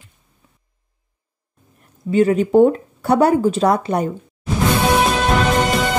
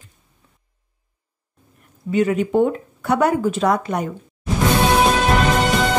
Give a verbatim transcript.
Bureau report, Khabar Gujarat live.